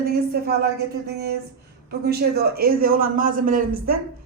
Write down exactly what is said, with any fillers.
Sefalar getirdiniz. Bugün şeyde, evde olan malzemelerimizden